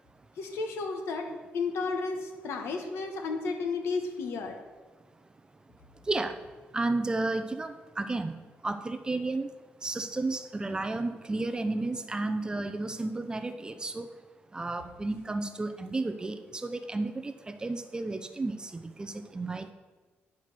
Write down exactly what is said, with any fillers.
History shows that intolerance thrives when uncertainty is feared. Yeah, and uh, you know, again, authoritarian systems rely on clear enemies and uh, you know simple narratives. So uh, when it comes to ambiguity, so like ambiguity threatens their legitimacy because it invites